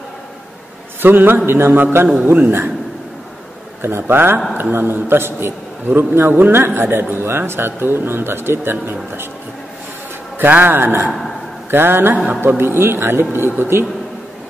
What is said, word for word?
Tsumma dinamakan gunnah. Kenapa? Karena nun tasydid. Hurufnya gunnah ada dua, satu nun tasydid dan mim tasydid. Kana, kana atau bi alif diikuti